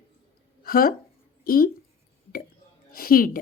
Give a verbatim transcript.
ह ई ड हिड.